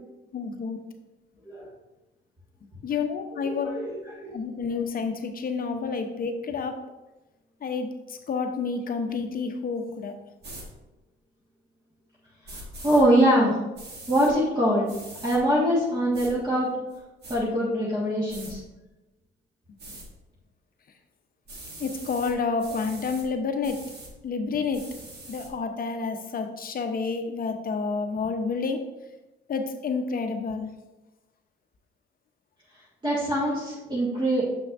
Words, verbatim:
growth. You know, I was reading a new science fiction novel. I picked up, and it's got me completely hooked. Oh, yeah. What's it called? I am always on the lookout for good recommendations. It's called uh, Quantum Libernet. Librinit. The author has such a way with uh, world building. It's incredible. That sounds incre-